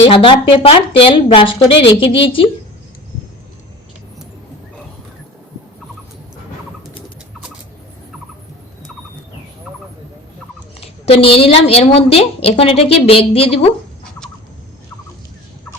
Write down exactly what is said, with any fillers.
সাদা পেপার তেল ব্রাশ করে রেখে দিয়েছি। তো নিয়ে নিলাম এর মধ্যে, এখন এটাকে বেক দিয়ে দিব।